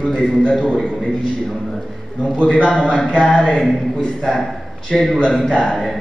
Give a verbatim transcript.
Uno dei fondatori, come dici, non, non potevamo mancare in questa cellula vitale